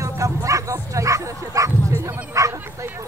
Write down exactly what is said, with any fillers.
Tam może go wczaić, że się tak siedział, a nie tutaj